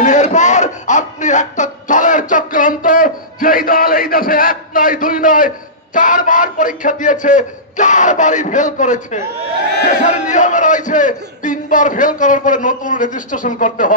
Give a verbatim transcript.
এরপর আপনি একটা দলের চক্রান্ত, যেই দল এই দেশে এক নয় দুই নয় চারবার পরীক্ষা দিয়েছে, চারবারই ফেল করেছে। দেশের নিয়মে রয়েছে তিনবার ফেল করার পরে নতুন রেজিস্ট্রেশন করতে হয়।